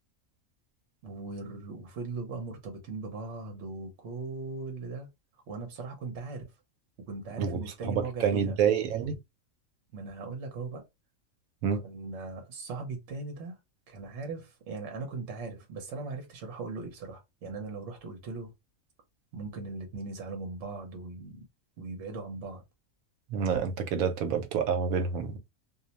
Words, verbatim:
ور- وفضلوا بقى مرتبطين ببعض وكل ده. وانا بصراحة كنت عارف، وكنت عارف ان التاني وصاحبك معجب التاني بيها. اتضايق يعني؟ ما انا هقول لك اهو بقى. مم. كنا صاحبي التاني ده كان عارف، يعني انا كنت عارف، بس انا ما عرفتش اروح اقول له ايه بصراحة. يعني انا لو رحت قلت له ممكن الاتنين يزعلوا من بعض وي... ويبعدوا عن بعض. لا انت كده تبقى بتوقع ما بينهم.